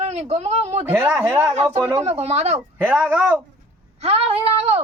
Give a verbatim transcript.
नहीं घुमाओ मुंह हेरा हेरा गाओ कोनो में घुमा दो हेरा गाओ हाँ हेरा गाओ